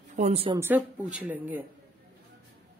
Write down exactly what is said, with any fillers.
Phone से हमसे पूछ लेंगे।